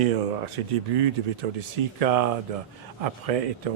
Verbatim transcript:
À ses débuts de Vitor de Sica, après étant